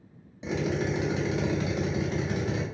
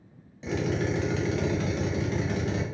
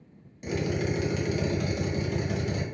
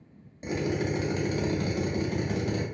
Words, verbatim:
(no speech)